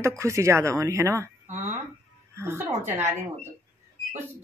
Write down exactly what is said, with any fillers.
तो खुशी ज्यादा होनी है ना। हाँ, हाँ। चला रहे हो तो कुछ